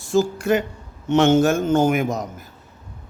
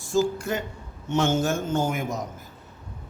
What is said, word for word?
शुक्र मंगल नौवें भाव में।